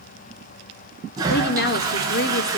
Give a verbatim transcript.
Mickey Mouse was previously